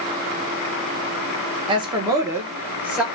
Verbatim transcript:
As for motive,